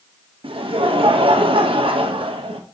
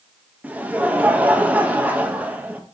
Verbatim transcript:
(no speech)